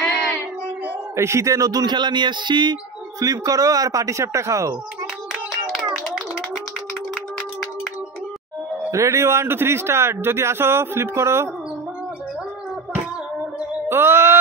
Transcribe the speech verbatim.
এই শীতে নতুন খেলা নিয়ে এসছি, ফ্লিপ করো আর পাটিসাপটা খাও। Ready, one two three start. যদি আসো ফ্লিপ করো। ও